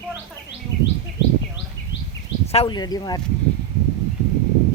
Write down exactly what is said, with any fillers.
सावलीला दे मग